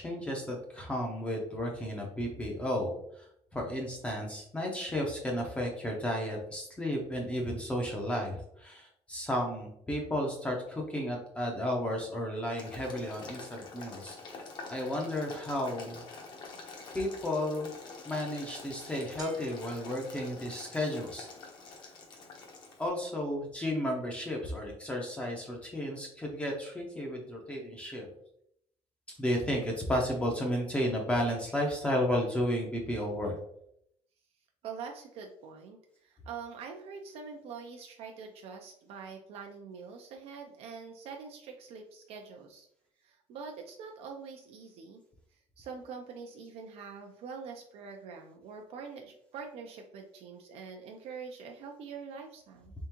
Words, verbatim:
Changes that come with working in a B P O. For instance, night shifts can affect your diet, sleep, and even social life. Some people start cooking at odd hours or relying heavily on instant meals. I wonder how people manage to stay healthy while working these schedules. Also, gym memberships or exercise routines could get tricky with rotating shifts. Do you think it's possible to maintain a balanced lifestyle while doing B P O work? Well, that's a good point. Um, I've heard some employees try to adjust by planning meals ahead and setting strict sleep schedules. But it's not always easy. Some companies even have wellness program or partner- partnership with gyms and encourage a healthier lifestyle.